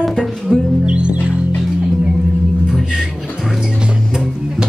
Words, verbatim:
Так было.